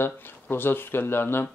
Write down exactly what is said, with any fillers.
ro'za tutganlarni